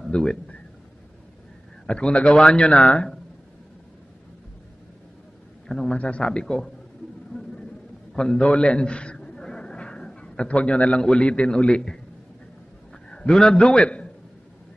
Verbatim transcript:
do it. At kung nagawa nyo na, anong masasabi ko? Condolence. At huwag nyo nalang ulitin uli. Do not do it.